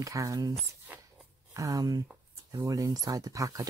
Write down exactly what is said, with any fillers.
cans. Um, they're all inside the pack. I